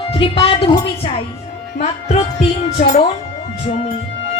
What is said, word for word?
ত্রিপাদ ভূমি চাই, মাত্র তিন চরণ জমি।